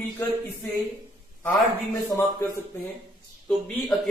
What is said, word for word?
मिलकर इसे आठ दिन में समाप्त कर सकते हैं। तो बी